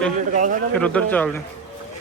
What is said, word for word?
ਫਿਰ ਉੱਧਰ ਚੱਲਦੇ।